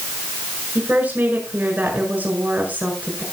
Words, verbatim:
He first made it clear that it was a war of self-defense.